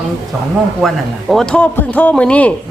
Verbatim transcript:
สองโมงกว่านั่นแหละโอ้โทษพึ่งโทษมือนี่